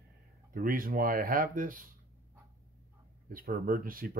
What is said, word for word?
The reason why I have this is for emergency purposes.